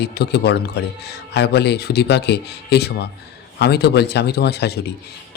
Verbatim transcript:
আদিত্যকে বরণ করে আর বলে সুদীপাকে, এসো মা, আমি তো বলছি আমি তোমার শাশুড়ি,